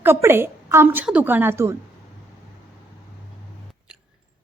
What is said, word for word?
कपडे आमच्या दुकानातून।